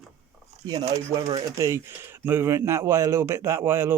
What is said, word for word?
you know, whether it be moving that way a little bit, that way a little